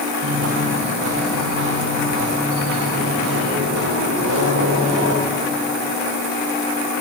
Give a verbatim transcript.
(no speech)